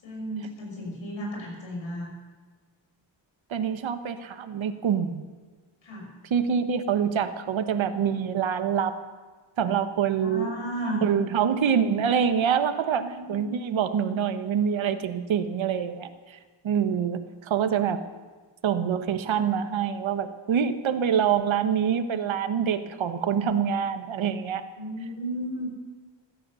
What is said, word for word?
ซึ่งเป็นสิ่งที่น่าประทับใจมากแต่นี่ชอบไปถามในกลุ่มพี่ๆที่เขารู้จักเขาก็จะแบบมีร้านลับสำหรับคนคนท้องถิ่นอะไรอย่างเงี้ยแล้วก็จะแบบโอ้ยพี่บอกหนูหน่อยมันมีอะไรเจ๋งๆอะไรอย่างเงี้ยเออเขาก็จะแบบส่งโลเคชั่นมาให้ว่าแบบเฮ้ยต้องไปลองร้านนี้เป็นร้านเด็ดของคนทำงานอะไรอย่างเงี้ย